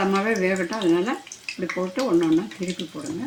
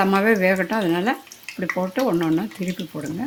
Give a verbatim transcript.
அம்மாவே வேகட்டும். அதனால் இப்படி போட்டு ஒன்று ஒன்றா திருப்பி போடுங்க.